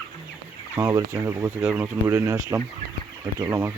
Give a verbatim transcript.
আমার বাড়ির চ্যানেলের পক্ষ থেকে নতুন ভিডিও নিয়ে আসলাম। এটা হলো আমার